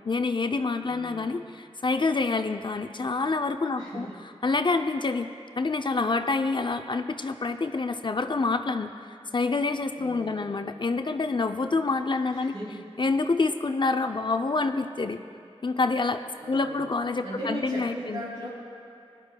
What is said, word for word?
నేను ఏది మాట్లాడినా గానీ సైగలు చేయాలి ఇంకా అని. చాలా వరకు నాకు అలాగే అనిపించేది. అంటే నేను చాలా హర్ట్ అయ్యి అలా అనిపించినప్పుడైతే ఇంక నేను అసలు ఎవరితో మాట్లాడను. సైగలు చేసేస్తూ ఉంటాననమాట. ఎందుకంటే అది నవ్వుతూ మాట్లాడినా గానీ ఎందుకు తీసుకుంటున్నారురా బాబు అనిపిచ్చేది. ఇంకది అలా స్కూలప్పుడు, కాలేజప్పుడు అంటే కంటిన్యూ అయిపోయింది.